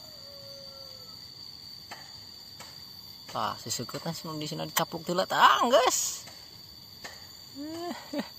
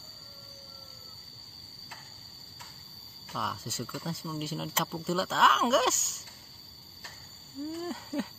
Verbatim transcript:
Tah, siseukeutna di sini dicapluk teulat. Ah, geus.